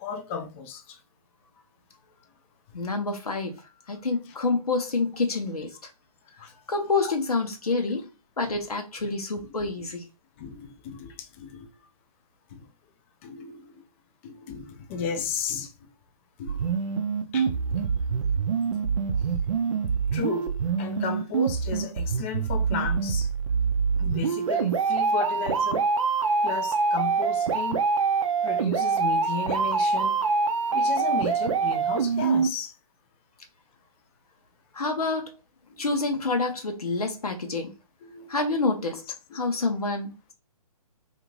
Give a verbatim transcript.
or compost? Number five, I think composting kitchen waste. Composting sounds scary, but it's actually super easy. Yes, true. And compost is excellent for plants. Basically, free fertilizer plus composting reduces methane emission, which is a major greenhouse gas. How about choosing products with less packaging? Have you noticed how someone